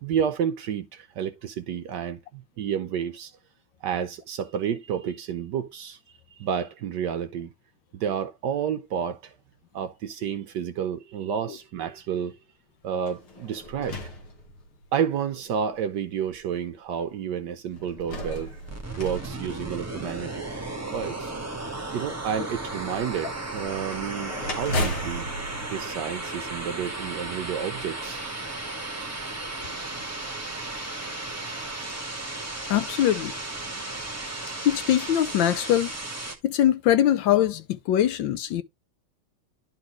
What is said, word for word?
We often treat electricity and E M waves as separate topics in books, but in reality, they are all part of the same physical laws Maxwell uh, described. I once saw a video showing how even a simple doorbell works using electromagnetic coils. You know, and it reminded uh, me how deeply this science is embedded in everyday objects. Absolutely. And speaking of Maxwell, it's incredible how his equations e-